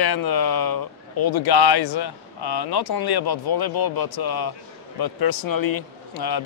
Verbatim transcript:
And uh, all the guys, uh, not only about volleyball, but, uh, but personally, uh,